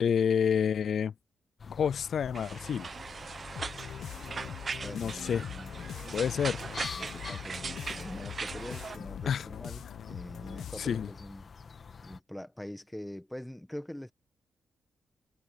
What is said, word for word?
Eh, Costa de Marfil. No sé. Puede ser. Ok, Guinea Ecuatorial, si no recuerdo mal. eh, Guinea Sí. Ecuatorial es un, un pla- país que, pues, creo que les